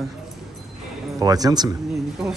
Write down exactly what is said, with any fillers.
Полотенцами? Не, не полотенцами.